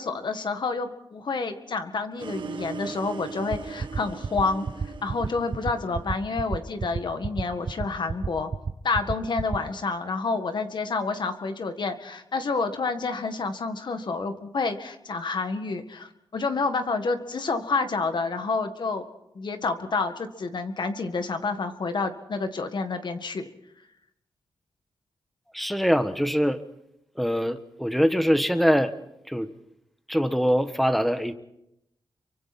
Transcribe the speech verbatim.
所的时候又不会讲当地的语言的时候，我就会很慌，然后就会不知道怎么办。因为我记得有一年我去了韩国，大冬天的晚上，然后我在街上，我想回酒店，但是我突然间很想上厕所，我又不会讲韩语，我就没有办法，我就指手画脚的，然后就也找不到，就只能赶紧的想办法回到那个酒店那边去。是这样的，就是呃，我觉得就是现在就这么多发达的 A